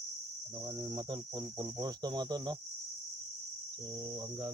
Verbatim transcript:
ano kami mga tol, full, full force to mga tol, no? So hanggang